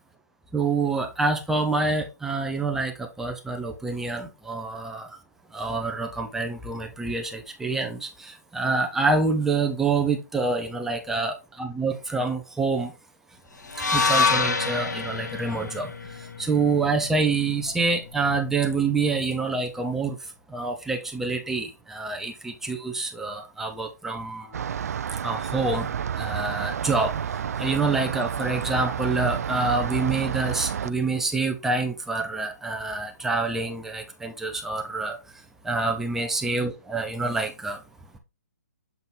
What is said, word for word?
So, as per my, uh, you know, like a personal opinion or or comparing to my previous experience, uh, I would uh, go with uh, you know like a, a work from home, which also means uh, you know like a remote job. So as I say, uh, there will be a you know like a more uh, flexibility uh, if we choose uh, a work from a home uh, job. Uh, you know like uh, for example, uh, uh, we may thus we may save time for uh, uh, traveling expenses, or uh, uh, we may save uh, you know like uh,